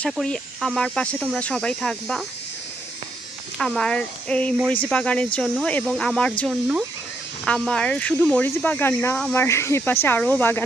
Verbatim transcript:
আশা করি আমার পাশে তোমরা সবাই থাকবা আমার এই মরিচ বাগানের জন্য এবং আমার জন্য। আমার শুধু মরিচ বাগান না, আমার এই পাশে আরও বাগান